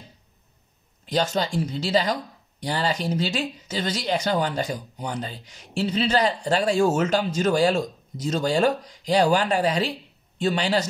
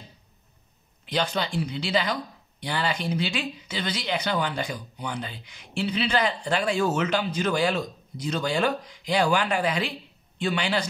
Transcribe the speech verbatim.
x मा infinity राख्यौ यहाँ राखे इन्फिनिटी त्यसपछि x मा one राख्यौ one राखे इन्फिनिटी राख्दा यो होल टर्म zero भइहाल्यो zero भइहाल्यो यहाँ one राख्दाखेरि यो माइनस